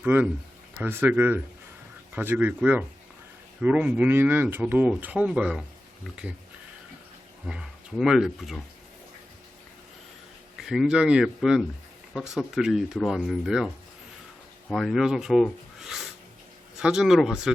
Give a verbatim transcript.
예쁜 발색을 가지고 있고요. 이런 무늬는 저도 처음 봐요. 이렇게 와, 정말 예쁘죠. 굉장히 예쁜 박스들이 들어왔는데요. 아, 이 녀석 저 사진으로 봤을